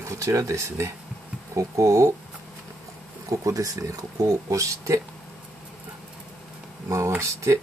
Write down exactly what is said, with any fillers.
こちらですね、ここをここですね、ここを押して回して